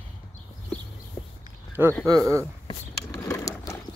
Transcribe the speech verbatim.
Uh, uh, uh.